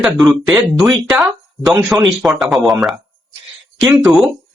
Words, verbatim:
দূরত্বে দুইটা দংশন স্পর্টা পাবো আমরা। কিন্তু